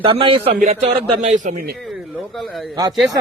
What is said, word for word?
ధర్నా చేస్తాం, మీరు వచ్చే వరకు ధర్నా చేస్తాం. ఇన్ని చేస్తాం.